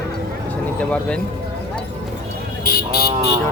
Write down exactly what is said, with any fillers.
নিতে পারবেন।